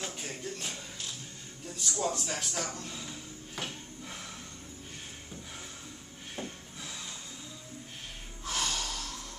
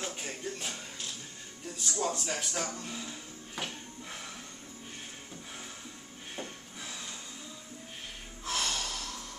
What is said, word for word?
Okay, getting, getting the squat snatch down.